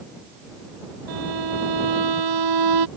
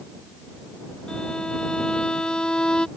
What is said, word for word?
(no speech)